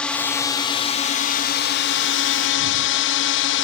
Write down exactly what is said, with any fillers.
(no speech)